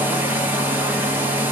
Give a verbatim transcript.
(no speech)